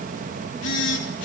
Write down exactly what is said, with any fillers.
(no speech)